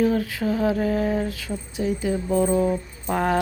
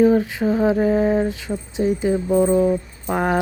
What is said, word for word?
new York শহরের সবচেয়ে বড় পার্ক